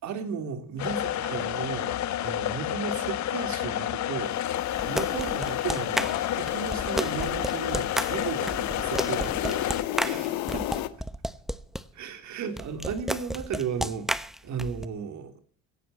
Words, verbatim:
あれも宮崎県の、あの、森の設計士を見ると、宮崎だけじゃなくて、イギリスの宮崎もエゴが設計なんですよ。あのアニメの中ではあの、あの